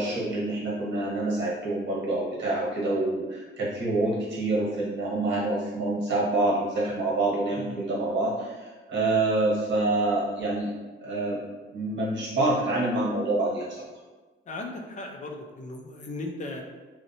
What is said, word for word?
الشغل إن إحنا كنا إن أنا ساعدتهم برضه أو بتاع أو كده، وكان في وعود كتير في إن هم هنقف م ونساعد بعض ونذاكر مع بعض ونعمل إمم. كل ده مع بعض. آآ فيعني آآ ما مش باعرف أتعامل مع الموضوع بعديها بصراحة. عندك حق برضُك إنه إن أنت